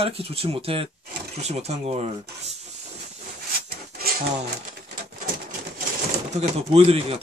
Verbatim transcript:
이렇게 좋지 못해 좋지 못한 걸 아, 어떻게 더 보여드리기가